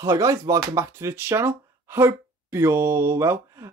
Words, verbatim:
Hi guys, welcome back to the channel. Hope you're well.